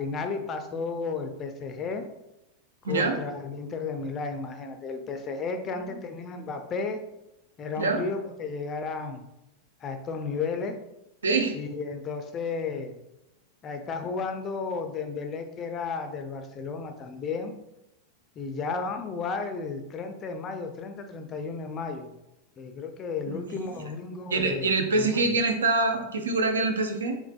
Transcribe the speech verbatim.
final y pasó el P S G contra yeah. el Inter de Milán, imagínate. El P S G que antes tenía Mbappé era un yeah. lío porque llegaran a estos niveles. Sí. Y entonces ahí está jugando Dembélé, que era del Barcelona también. Y ya van a jugar el treinta de mayo, treinta, treinta y uno de mayo. Eh, creo que el último domingo. ¿Y en el, ¿y en el P S G quién está? ¿Qué figura queda en el P S G?